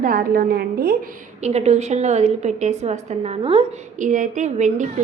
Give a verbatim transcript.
దారిలోనే అండి ఇంకా ట్యూషన్లో వదిలిపెట్టేసి వస్తున్నాను. ఇదైతే వెండి